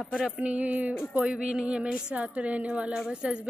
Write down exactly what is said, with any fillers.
यहाँ पर अपनी कोई भी नहीं है मेरे साथ रहने वाला, बस